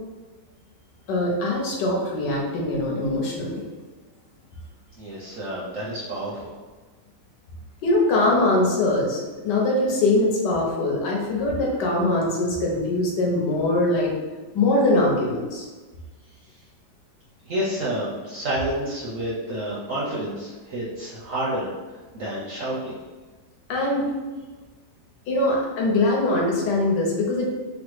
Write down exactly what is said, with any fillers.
uh, I have stopped reacting, you know, emotionally. Yes, um, that is powerful. You know, calm answers, now that you're saying it's powerful, I figured that calm answers confuse them more like more than arguments. Yes, um, silence with uh, confidence hits harder than shouting. And you know, I'm glad you're understanding this because it